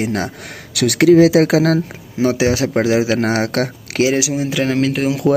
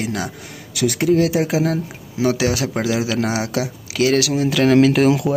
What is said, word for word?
Suscríbete al canal, no te vas a perder de nada acá. ¿Quieres un entrenamiento de un jugador?